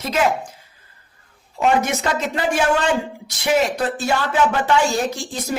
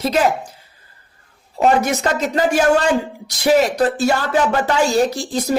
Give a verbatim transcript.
ठीक है, और जिसका कितना दिया हुआ है छह, तो यहाँ पे आप बताइए कि इसमें